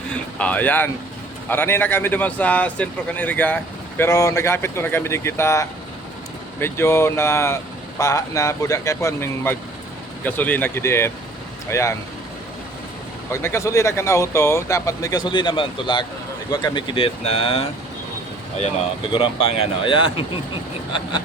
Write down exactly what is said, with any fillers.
Ah, yan. Arani na kami naman sa Sentro Caniriga. Pero naghapit ko na kami din kita. Medyo na paha na budak kay pon ming mag gasolina kidiet. Ayan. Pag naggasolina ka na auto, dapat may gasolina man tulak. Igwa kami kidiet na. Ayan o, oh, bigurampangan o. Ayan.